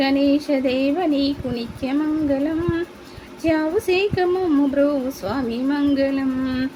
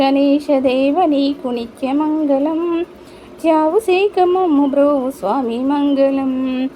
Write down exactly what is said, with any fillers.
గణేశదేవ నీకు నిత్యమంగళం, జావు శేఖమము బ్రోవు స్వామి మంగళం.